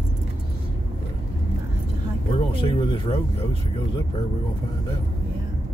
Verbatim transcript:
We're gonna see where this road goes. If it goes up there, we're gonna find out. Yeah.